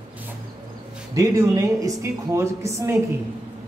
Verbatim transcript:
D due ने इसकी खोज किसमें की?